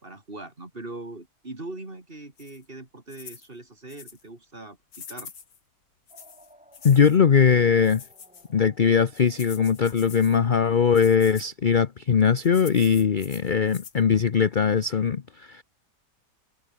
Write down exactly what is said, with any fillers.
para jugar, ¿no? Pero, ¿y tú dime qué, qué, qué deporte sueles hacer, qué te gusta practicar? Yo lo que de actividad física como tal, lo que más hago es ir al gimnasio y eh, en bicicleta. Eso